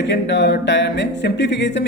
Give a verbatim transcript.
second tyre में simplification